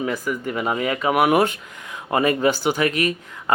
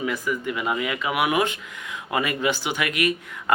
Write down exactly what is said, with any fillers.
Message দিবেন। আমি একা মানুষ, অনেক ব্যস্ত থাকি।